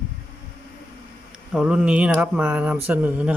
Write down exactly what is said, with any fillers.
เอารุ่นนี้นะครับมานำเสนอนะครับ